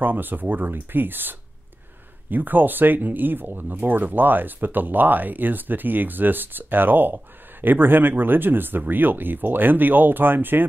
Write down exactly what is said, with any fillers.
promise of orderly peace. You call Satan evil and the Lord of lies, but the lie is that he exists at all. Abrahamic religion is the real evil and the all-time champion.